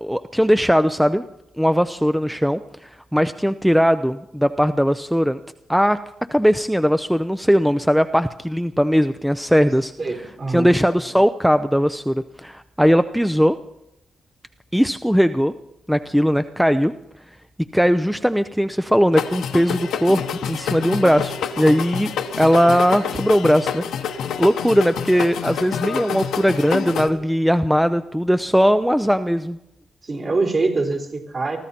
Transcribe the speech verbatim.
tinham deixado, sabe, uma vassoura no chão, mas tinham tirado da parte da vassoura a, a cabecinha da vassoura, não sei o nome, sabe, a parte que limpa mesmo, que tem as cerdas. Tinham deixado só o cabo da vassoura. Aí ela pisou, escorregou naquilo, né, caiu, e caiu justamente que nem você falou, né, com o peso do corpo em cima de um braço. E aí ela quebrou o braço, né? Loucura, né? Porque às vezes nem é uma altura grande, nada de armada, tudo, é só um azar mesmo. Sim, é o jeito às vezes que cai.